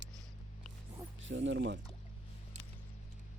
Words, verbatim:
Все нормально.